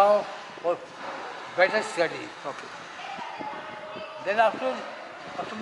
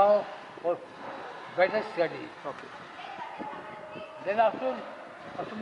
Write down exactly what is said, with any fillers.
for better study. Okay. Then after, after